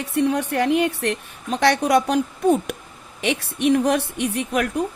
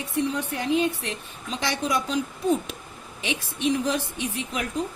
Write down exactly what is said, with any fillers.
x inverse ए आणि x ए, मग काय करू आपण put x inverse is equal to